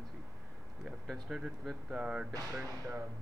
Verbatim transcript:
See, we have tested it with uh, different uh,